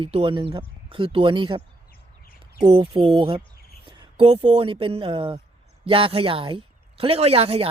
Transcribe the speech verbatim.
อีกตัวหนึ่งครับคือตัวนี้ครับโกโฟครับโกโฟนี่เป็นเอ่อยาขยายเขาเรียกว่ายาขยาย